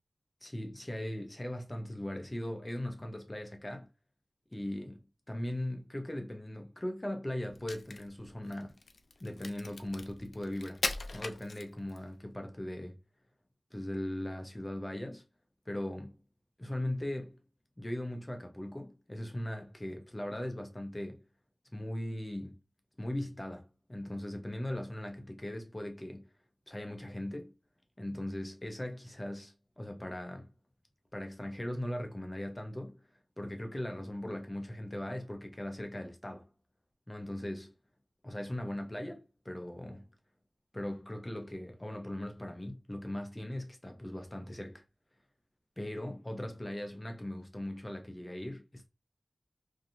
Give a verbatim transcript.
Sí, sí hay, sí hay bastantes lugares. He ido, he ido a unas cuantas playas acá y también creo que dependiendo, creo que cada playa puede tener su zona dependiendo como de tu tipo de vibra, ¿no? Depende como a qué parte de, pues, de la ciudad vayas, pero usualmente yo he ido mucho a Acapulco. Esa es una que, pues, la verdad es bastante, es muy, es muy visitada. Entonces, dependiendo de la zona en la que te quedes, puede que pues, haya mucha gente. Entonces, esa quizás, o sea, para, para extranjeros no la recomendaría tanto, porque creo que la razón por la que mucha gente va es porque queda cerca del estado, ¿no? Entonces, o sea, es una buena playa, pero pero creo que lo que, o bueno, por lo menos para mí, lo que más tiene es que está pues bastante cerca. Pero otras playas, una que me gustó mucho a la que llegué a ir, es